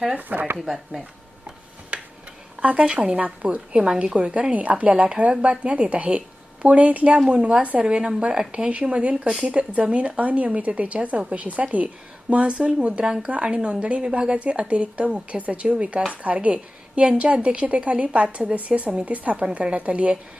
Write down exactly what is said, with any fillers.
ठळक मराठी बातम्या. आकाशवाणी नागपूर. हेमांगी कुलकर्णी आपल्याला ठळक बातम्या देत आहे. पुणे इथल्या मुंडवा सर्वे नंबर अठ्ठ्याऐंशी मधील कथित जमीन अनियमिततेच्या चौकशीसाठी महसूल, मुद्रांक आणि नोंदणी विभागाचे अतिरिक्त मुख्य सचिव विकास खारगे यांच्या अध्यक्षतेखाली पाच सदस्यीय समिती स्थापन करण्यात आली आहे.